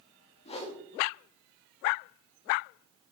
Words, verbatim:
(no speech)